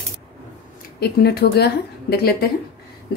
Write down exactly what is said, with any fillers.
एक मिनट हो गया है, देख लेते हैं।